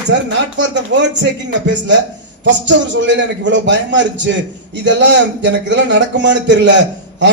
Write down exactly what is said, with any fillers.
Sir not for the word shaking நான் பேசல. First அவர் சொல்லல எனக்கு இவ்வளவு பயமா இருந்துச்சு, இதெல்லாம் எனக்கு இதெல்லாம் நடக்குமான்னு தெரியல.